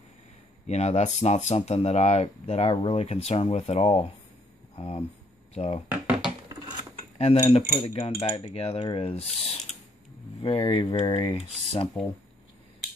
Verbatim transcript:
you know, that's not something that I that I really concerned with at all. Um, so, and then to put the gun back together is very, very simple.